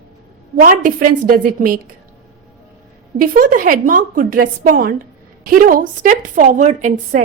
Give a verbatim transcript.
What difference does it make? Before the head monk could respond, Hiro stepped forward and said,